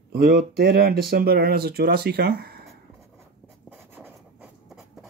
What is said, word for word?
हुयो तेरहं डिसंबर अरिड़हं सौ चौरासी खां